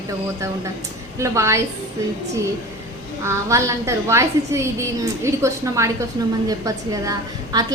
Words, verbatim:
ఇట్లా పోతా ఉంటా ఇట్లా వాయిస్ ఇచ్చి వాళ్ళు అంటారు వాయిస్ ఇచ్చి ఇది వీడికి వచ్చినాం ఆడికి వచ్చినాం అని చెప్పచ్చు కదా అట్లా